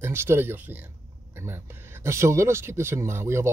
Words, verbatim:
instead of your sin. Amen. And so let us keep this in mind. We have